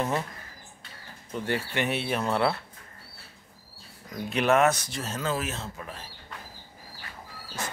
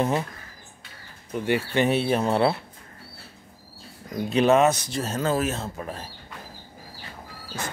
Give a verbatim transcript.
हैं तो देखते हैं ये हमारा गिलास जो है ना वो यहाँ पड़ा है।